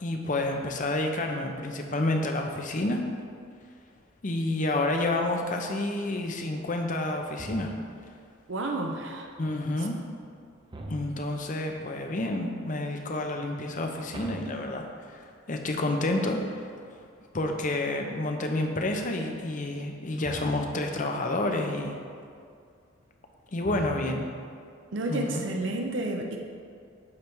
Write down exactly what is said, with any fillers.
y pues empecé a dedicarme principalmente a la oficina y ahora llevamos casi cincuenta oficinas. ¡Wow! Uh-huh. Entonces, pues bien, me dedico a la limpieza de oficina y la verdad estoy contento porque monté mi empresa y, y, y ya somos tres trabajadores y, y bueno, bien. No, oye, excelente.